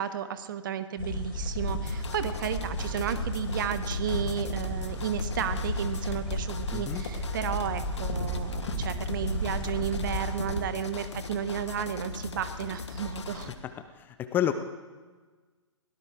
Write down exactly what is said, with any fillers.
assolutamente bellissimo. Poi per carità ci sono anche dei viaggi eh, in estate che mi sono piaciuti, mm-hmm. però ecco, cioè per me il viaggio in inverno, andare in un mercatino di Natale non si batte in altro modo. È quello